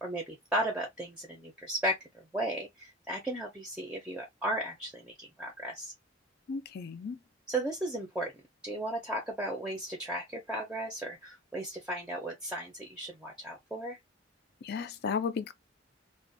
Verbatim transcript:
or maybe thought about things in a new perspective or way, that can help you see if you are actually making progress. Okay. So this is important. Do you want to talk about ways to track your progress or ways to find out what signs that you should watch out for? Yes, that would be